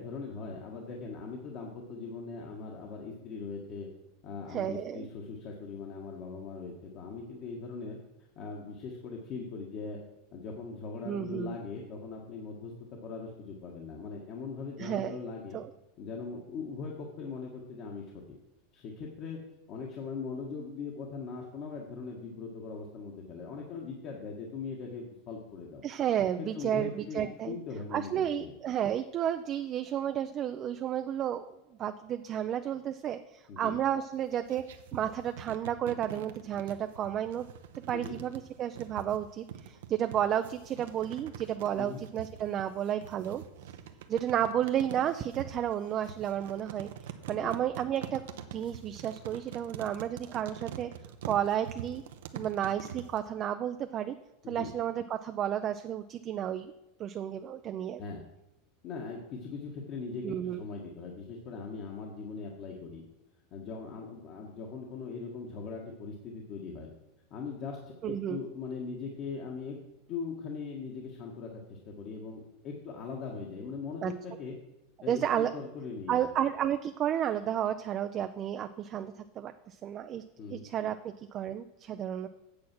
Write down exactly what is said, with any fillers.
ধরনের হয়। আবার দেখেন আমি তো দাম্পত্য জীবনে আমার আবার স্ত্রী রয়েছে, আ আমার হ্যাঁ, হ্যাঁ। স্ত্রীর শ্বশুর-শাশুড়ি মানে আমার বাবা-মা রয়েছে। তো আমি কিন্তু এই ধরনের আ বিশেষ করে ফিল করি যে যখন হুম, ঝগড়াগুলো হুম। লাগে তখন আপনি মধ্যস্থতা করারও সুযোগ পাবেন না। মানে এমনভাবে হ্যাঁ, ঝগড়াগুলো লাগে তো যেন উ উভয় পক্ষই মনে করছে যে আমি সঠিক। সেক্ষেত্রে অনেক সময় মনোযোগ দিয়ে কথা না শোনাও এক ধরনের বিব্রতকর অবস্থার মধ্যে ফেলে। অনেক সময় বিচার দেয় যে তুমি এটাকে সলভ করে দাও। হ্যাঁ, কিন্তু বিচার মেয়েকে বিচার দেয়। শুনতে হয় আসলে এই মনোযোগ দিয়ে। হ্যাঁ, একটু আ যেই, যেই সময়টা আসলে ওই সময়গুলো বাকিদের ঝামেলা চলতেছে, জি, আমরা আসলে যাতে মাথাটা ঠান্ডা করে তাদের মধ্যে ঝামেলাটা কমায় নিতে পারি জি, কিভাবে সেটা আসলে ভাবা উচিত। যেটা বলা উচিত সেটা বলি, যেটা বলা হুম, উচিত না সেটা না বলাই ভালো। যেটা না বললেই না সেটা ছাড়া অন্য আসলে আমার মনে হয় মানে আমি আমি একটা জিনিস বিশ্বাস করি সেটা হলো আমরা যদি কারো সাথে politely কিংবা নাইসলি কথা না বলতে পারি, তাহলে জি। আসলে আমাদের কথা বলা তার সাথে উচিতই না ওই প্রসঙ্গে বা ওইটা নিয়ে। হ্যাঁ। না, কিছু, কিছু ক্ষেত্রে নিজেকে হুম, একটু হুম। সময় দিতে হয়। বিশেষ করে আমি আমার জীবনে এপ্লাই করি। আ য আম আ যখন কোনো এরকম ঝগড়াটে পরিস্থিতি তৈরি হয়, আমি জাস্ট হুম, একটু হুম। মানে নিজেকে আমি একটুখানি নিজেকে শান্ত রাখার চেষ্টা করি এবং একটু আলাদা হয়ে যাই। মানে আচ্ছা। মনোযোগটাকে এ জাস্ট একটু আলা উপর করে নিয়ে আর আসি। আর আর কি করেন আলাদা হওয়া ছাড়াও যে আপনি আপনি শান্ত থাকতে পারতেছেন না। এ হুম। এছাড়া আপনি কি করেন সাধারণত?